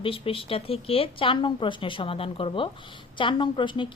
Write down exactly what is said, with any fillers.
বিশ পৃষ্ঠা থেকে চার নং প্রশ্নের সমাধান করব। চার নং প্রশ্নে